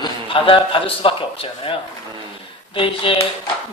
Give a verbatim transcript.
음. 받아 받을 수밖에 없잖아요. 음. 근데 이제